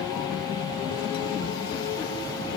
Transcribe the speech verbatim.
(no speech)